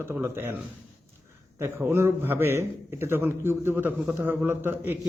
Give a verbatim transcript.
কত বলতো n। দেখো অনুরূপভাবে এটা যখন কিউব দেব তখন কত হবে বলতো a